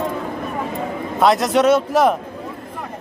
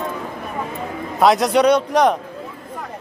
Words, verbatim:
Qancha so'rayaptilar?